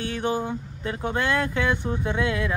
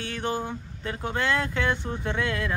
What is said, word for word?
Del joven Jesús Herrera.